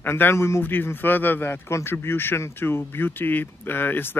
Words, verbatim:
And then we moved even further, that contribution to beauty uh, is